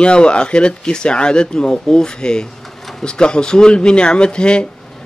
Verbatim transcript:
दुनिया व आखिरत की सआदत मौकूफ़ है, उसका हुसूल भी नेमत है